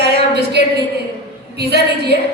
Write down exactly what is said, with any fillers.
चाय और biscuit pizza लीजिए।